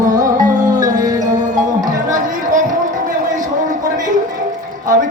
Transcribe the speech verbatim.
আমি